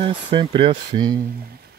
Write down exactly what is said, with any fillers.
É sempre assim.